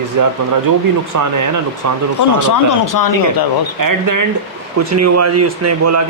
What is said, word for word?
हजार पंद्रह जो भी नुकसान है ना, नुकसान तो नुकसान नुकसान तो नुकसान ही होता है बॉस। एट द एंड कुछ नहीं हुआ जी, उसने बोला कि